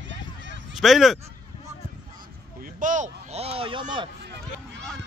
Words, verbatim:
Spelen! Goeie bal! Oh, jammer!